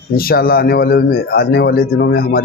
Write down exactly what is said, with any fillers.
इंशाल्लाह आने वाले में आने वाले दिनों में हमारी